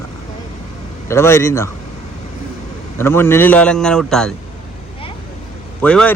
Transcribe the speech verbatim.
ഇവിടെ വരുന്ന ഇവിടെ മുന്നിലില്ലാതെ എങ്ങനെ വിട്ടാൽ പോയി